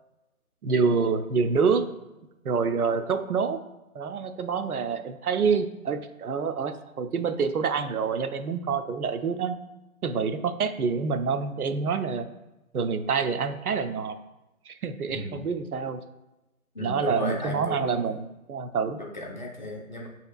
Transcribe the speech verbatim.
dừa dừa nước, rồi, ờ, thốt nốt, đó, mấy cái món mà em thấy ở ở ở Hồ Chí Minh thì em cũng đã ăn rồi, nhưng mà em muốn coi thử là ở dưới đó cái vị nó có khác gì với mình hông? Thì em nói là người miền Tây thì ăn khá là ngọt, thì em không Ừm. biết làm sao. Ừm, Đó đúng là rồi, một cái ăn món thử ăn là mình phải ăn thử. mình cảm giác thế, nhưng mà